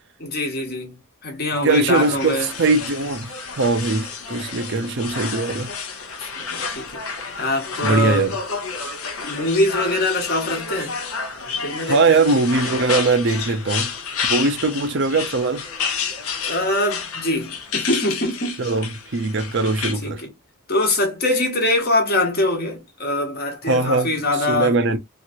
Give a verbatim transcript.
जी जी जी। हड्डियां हो गई, कैल्शियम दांत हो इसका गए। सही जवाब। हाँ भाई, तो इसलिए कैल्शियम सही जवाब है। ठीक है। आप बढ़िया यार। मूवीज वगैरह का शौक रखते हैं? फिल्में हाँ देखते यार, हैं? मूवीज वगैरह मैं देख लेता हूँ। मूवीज पे पूछ रहे हो क्या आप सवाल? अ, जी। चलो ठीक है, करो शुरू ठीक है। कर। तो सत्यजीत रे को आप जानते होंगे, अ, भारतीय हाँ हाँ, काफी ज्यादा सुना है मैंने।